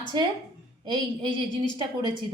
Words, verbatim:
আছে এই এই যে জিনিসটা করেছি